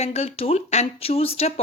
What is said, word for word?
rectangle tool and choose the